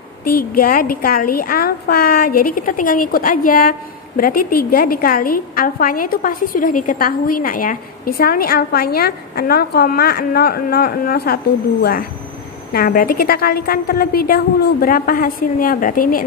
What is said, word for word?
tiga dikali alfa. Jadi kita tinggal ngikut aja. Berarti tiga dikali alfanya itu pasti sudah diketahui nak ya. Misal nih alfanya nol koma nol nol nol satu dua. Nah berarti kita kalikan terlebih dahulu berapa hasilnya. Berarti ini